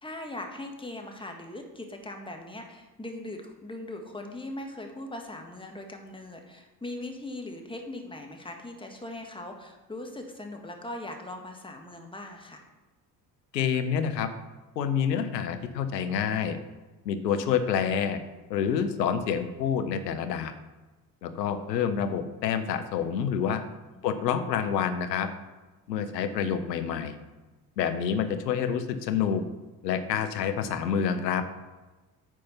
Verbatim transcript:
ถ้าอยากให้เกมอะค่ะหรือกิจกรรมแบบเนี้ยดึงดูดดึงดูดคนที่ไม่เคยพูดภาษาเมืองโดยกำเนิดมีวิธีหรือเทคนิคไหนไหมคะที่จะช่วยให้เขารู้สึกสนุกแล้วก็อยากลองภาษาเมืองบ้างค่ะเกมเนี่ยนะครับควรมีเนื้อหาที่เข้าใจง่ายมีตัวช่วยแปลหรือสอนเสียงพูดในแต่ละดาบแล้วก็เพิ่มระบบแต้มสะสมหรือว่าปลดล็อกรางวัลนะครับเมื่อใช้ประโยคใหม่ๆแบบนี้มันจะช่วยให้รู้สึกสนุกและกล้าใช้ภาษาเมืองครับ